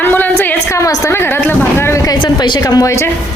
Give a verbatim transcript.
मुलांचं हेच काम असतं ना, घरातलं भांगार विकायचं आणि पैसे कमवायचे.